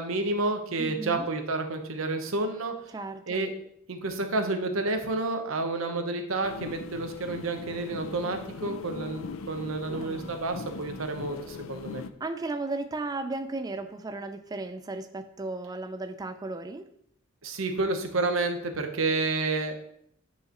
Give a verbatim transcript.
minimo che già può aiutare a conciliare il sonno Certo. e in questo caso il mio telefono ha una modalità che mette lo schermo in bianco e nero in automatico con l con la luminosità bassa, può aiutare molto secondo me. Anche la modalità bianco e nero può fare una differenza rispetto alla modalità a colori? Sì, quello sicuramente perché